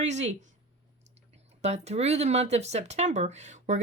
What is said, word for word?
crazy. But through the month of September, we're